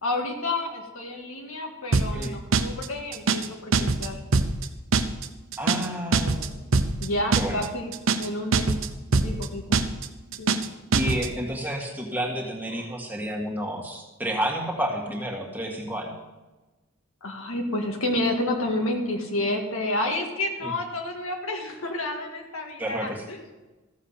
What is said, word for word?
Ahorita estoy en línea, pero en octubre empiezo presencial. Ah. Ya, oh. Casi en un y poquito. Y entonces tu plan de tener hijos serían unos tres años, capaz, el primero, tres, cinco años. Ay, pues es que mira, tengo también veintisiete. Ay, es que no, todo es muy apresurado en esta vida.